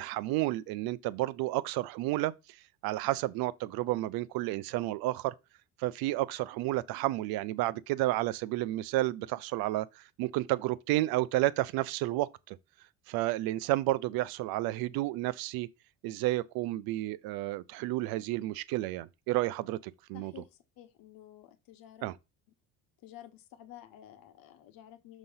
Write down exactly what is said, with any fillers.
حمول إن أنت برضه أكثر حمولة على حسب نوع التجربة ما بين كل إنسان والآخر، ففي أكثر حمولة تحمُّل، يعني بعد كده على سبيل المثال بتحصل على ممكن تجربتين أو ثلاثة في نفس الوقت، فالإنسان برضه بيحصل على هدوء نفسي إزاي يقوم ب آآ حلول هذه المشكلة يعني، إيه رأي حضرتك في صحيح، الموضوع؟ صحيح إنه التجارب آه. التجارب الصعبة ع جعلتني